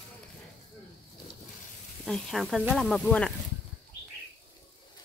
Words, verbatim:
Đây, hàng phân rất là mập luôn ạ.